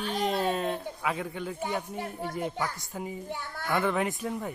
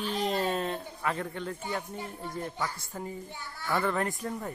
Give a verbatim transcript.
আগের কালে কি আপনি এই যে পাকিস্তানি আমাদের বাহিনী ছিলেন ভাই?